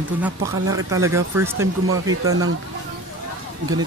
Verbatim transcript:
Ito napakalaki talaga. First time ko makakita ng ganito.